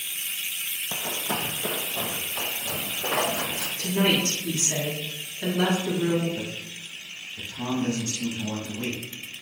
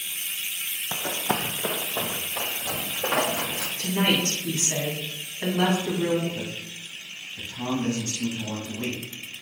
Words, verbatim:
Tonight, he said, and left the room. But Tom doesn't seem to want to wait.